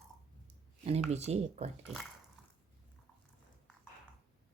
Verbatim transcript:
અને બીજી એક વાટકી.